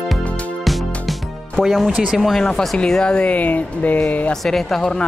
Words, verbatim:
Apoyan muchísimo en la facilidad de, de hacer esta jornada.